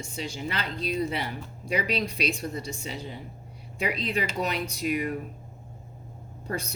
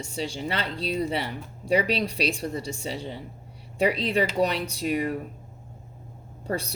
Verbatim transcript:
decision, not you, them. They're being faced with a decision. They're either going to pursue